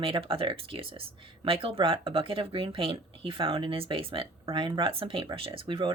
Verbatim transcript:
made up other excuses. Michael brought a bucket of green paint he found in his basement. Ryan brought some paintbrushes. We rode